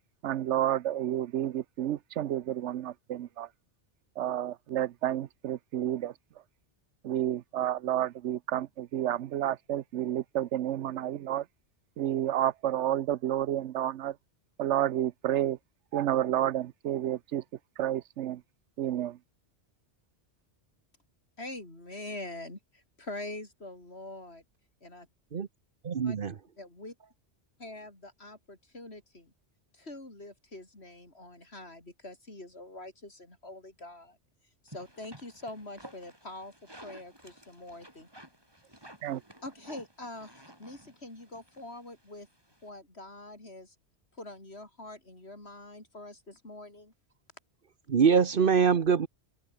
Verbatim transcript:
And Lord, you be with each and every one of them, Lord. Uh, let thine spirit lead us, Lord. We, uh, Lord, we come, we humble ourselves, we lift up the name on high, Lord. We offer all the glory and honor. Lord, we pray in our Lord and Savior Jesus Christ's name. Amen. Amen. Praise the Lord. And I think that we have the opportunity to lift his name on high because he is a righteous and holy God. So thank you so much for that powerful prayer, Krishnamurti. Okay, uh, Nisa, can you go forward with what God has put on your heart and your mind for us this morning? Yes, ma'am. Good